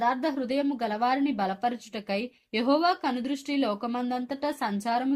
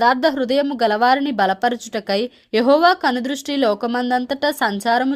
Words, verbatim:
యథార్థ హృదయము గలవారిని బలపరచుటకై యెహోవా కనుదృష్టి లోకమందంతటా సంచారము